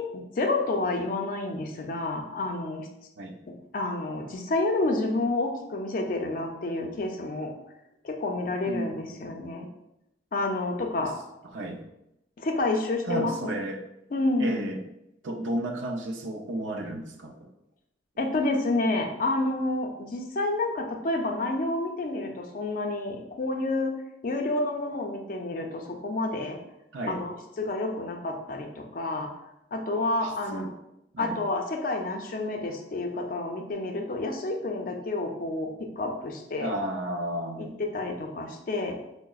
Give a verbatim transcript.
ゼロとは言わないんですが、あの、ひつはい。あの、実際よりも自分を大きく見せてるなっていうケースも結構見られうん。るんですよね。あの、とか、すはい。世界一周して例えばます。それ、うん。ええど、どんな感じでそう思われるんですか？えっとですね、あの、実際なんか例えば内容を見てみるとそんなに購入、有料のものを見てみるとそこまではい。あの質が良くなかったりとか、あとは、あの、質。はい。あとは世界何周目ですっていう方を見てみると安い国だけをこうピックアップしてああ、行ってたりとかして、